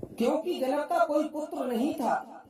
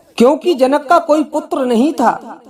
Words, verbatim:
क्योंकि जनक का कोई पुत्र नहीं था।